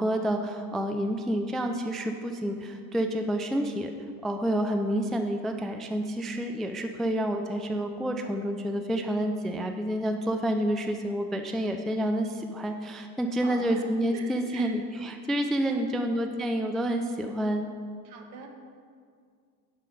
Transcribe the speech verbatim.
喝的，呃，饮品，这样其实不仅对这个身体，呃，会有很明显的一个改善，其实也是可以让我在这个过程中觉得非常地解压。毕竟像做饭这个事情，我本身也非常地喜欢。那真的就是今天谢谢你，就是谢谢你这么多建议，我都很喜欢。好的。